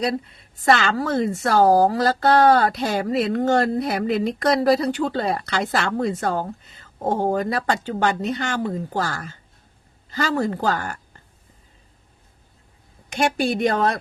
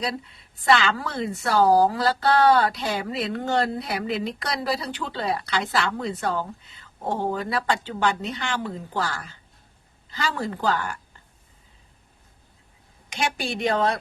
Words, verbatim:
กันสามหมื่นสองแล้วก็แถมเหรียญเงินแถมเหรียญนิกเกิลด้วยทั้งชุดเลยอ่ะขายสามหมื่นสองโอ้โหณปัจจุบันนี้ห้าหมื่นกว่าห้าหมื่นกว่าแค่ปีเดียว